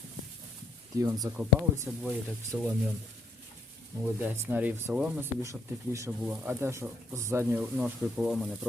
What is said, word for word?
Ті он закопалися двоє, так в соломі он молодець нарів соломи собі, щоб тепліше було. А те, що з задньою ножкою поломане,